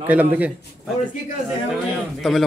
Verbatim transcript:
Kailan ba kayo? Tamil